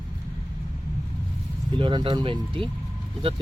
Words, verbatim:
Kilometer twenty. Ito